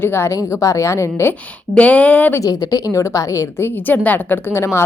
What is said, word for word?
ഒരു കാര്യം എനിക്ക് പറയാനുണ്ട്. ദയവ് ചെയ്തിട്ട് എന്നോട് പറയരുത് ഇജ്ജ് എന്താ ഇടക്കിടക്ക് ഇങ്ങനെ